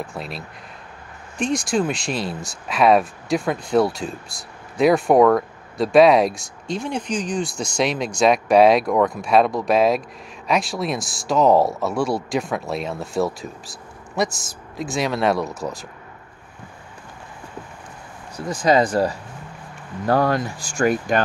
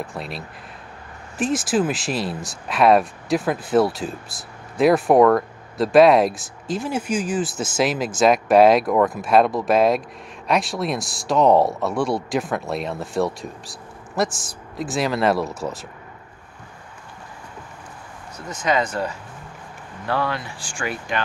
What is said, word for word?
cleaning. These two machines have different fill tubes. Therefore, the bags, even if you use the same exact bag or a compatible bag, actually install a little differently on the fill tubes. Let's examine that a little closer. So this has a non-straight down